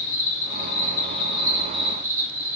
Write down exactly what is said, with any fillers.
(no speech)